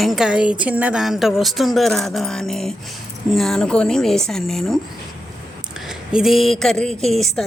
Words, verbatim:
ఇంకా ఈ చిన్న దాంట్లో వస్తుందో రాదో అని అనుకొని వేశాను నేను. ఇది కర్రీకి ఇస్తా